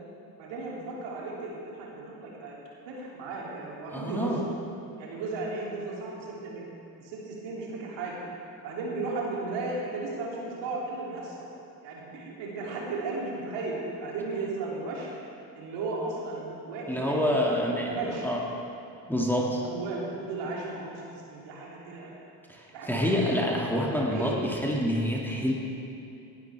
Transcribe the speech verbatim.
بعدين هي بتفكّر عليك، هي بتضحك بتضحك آآ تضحك معاها، هي ما أها. غلطتش، يعني جوزها قال إيه: "أنتِ نصحتِ ست من من ست سنين مش فاكر حاجة." بعدين بيروح عند المراية أنت لسه مش مستوعب إيه اللي بيحصل، يعني أنت لحد الآن مش متخيّل، بعدين بيظهر الوَش اللي هو أصلًا جوّاه اللي هو كائن ن بشع آه، بالضبط. جوّاه، وفضل عايش في الموضوع ست سنين، دي حاجة ترعب، دي حاجة فهي تخوّف. لأ، لأ، هو أحمد مراد بيخلّي النهايات حلوة.